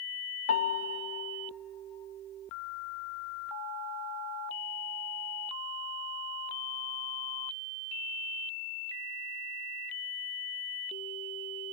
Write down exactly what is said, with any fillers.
(no speech)